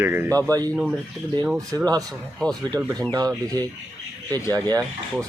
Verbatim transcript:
ਬਾਬਾ ਜੀ ਨੂੰ ਮ੍ਰਿਤਕ ਦੇਹ ਨੂੰ ਸਿਵਲ ਹਸਪਤਾਲ ਬਠਿੰਡਾ ਵਿਖੇ ਭੇਜਿਆ ਗਿਆ।